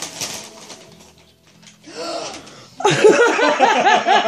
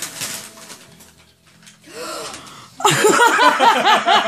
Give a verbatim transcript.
(no speech)